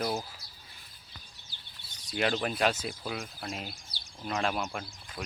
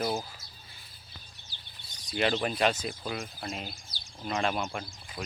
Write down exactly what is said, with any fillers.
તો શિયાળું પણ ચાલશે ફૂલ અને ઉનાળામાં પણ ફૂલ